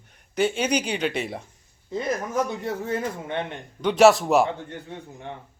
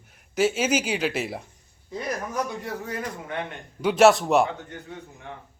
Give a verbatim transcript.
ਤੇ ਇਹਦੀ ਕੀ ਡਿਟੇਲ ਆ? ਇਹ ਸਮਝਾ ਦੂਜੇ ਸੂਏ ਇਹਨੇ ਸੁਣਾ ਇਹਨੇ ਦੂਜਾ ਸੂਆ ਦੂਜੇ ਸੂਏ ਸੁਣਾ